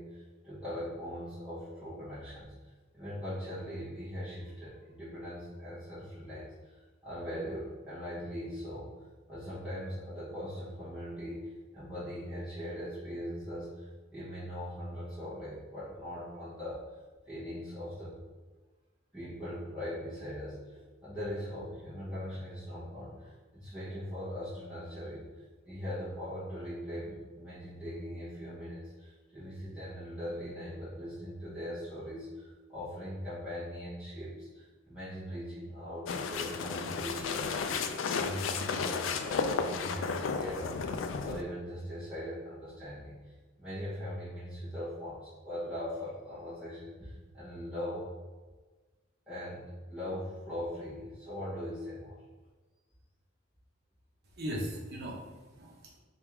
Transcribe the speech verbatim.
to erect bonds of true connections. Even culturally, we have shifted. Independence and self reliance are valued, and rightly so, but sometimes at the cost of community, empathy, and shared experiences. We may know hundreds of lives, but not on the feelings of the people right beside us. But there is hope. Human connection is not gone. It's waiting for us to nurture it. We have the power to reclaim it. Imagine taking a few minutes to visit an elderly neighbor, listening to their stories, offering companionships. Imagine reaching out to or even just a silent understanding. Imagine family meals without phones, where laughter, conversation, and love and love flow freely. So, what do you say more? Yes, you know,